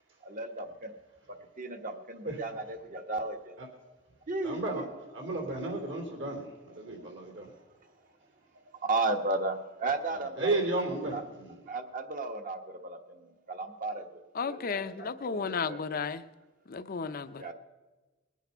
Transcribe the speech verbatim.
ala damken fakitina damken bajanga de ku jatawe je amba amala bana don Sudan da zai balla ida ay brother and that ay yom ba adbala wana agora bala ken kalam pare okay lako wana agora eh lako wana agora